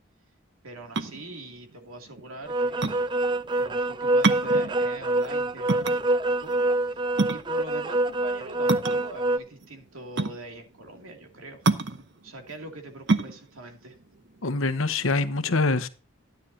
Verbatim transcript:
Pero aún así, te puedo asegurar que lo mejor que puedes hacer es online, que y por lo demás, compañero, tampoco es muy distinto de ahí en Colombia, yo creo. O sea, ¿qué es lo que te preocupa exactamente? Hombre, no sé, hay muchas